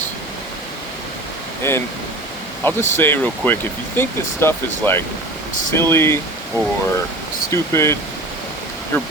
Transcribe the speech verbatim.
And I'll just say real quick, if you think this stuff is like silly or stupid, you're